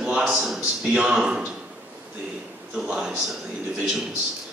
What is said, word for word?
blossoms beyond the, the lives of the individuals.